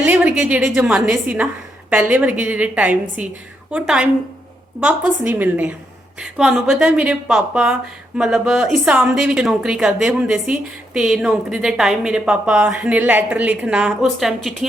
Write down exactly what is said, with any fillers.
ਪਹਿਲੇ ਵਰਗੇ ਜਿਹੜੇ ਜ਼ਮਾਨੇ ਸੀ ਨਾ, ਪਹਿਲੇ ਵਰਗੇ ਜਿਹੜੇ ਟਾਈਮ ਸੀ, ਉਹ ਟਾਈਮ ਵਾਪਸ ਨਹੀਂ ਮਿਲਨੇ। ਤੁਹਾਨੂੰ ਪਤਾ ਮੇਰੇ ਪਾਪਾ ਮਤਲਬ ਇਸਾਮ ਦੇ ਵਿੱਚ ਨੌਕਰੀ ਕਰਦੇ ਹੁੰਦੇ ਸੀ, ਤੇ ਨੌਕਰੀ ਦੇ ਟਾਈਮ ਮੇਰੇ ਪਾਪਾ ਨੇ ਲੈਟਰ ਲਿਖਣਾ, ਉਸ ਟਾਈਮ ਚਿੱਠੀਆਂ